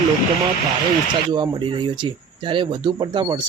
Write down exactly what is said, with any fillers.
લોકોમાં ભારે ઉત્સાહ જોવા મળી રહ્યો છે, જ્યારે વધુ પડતા વરસાદ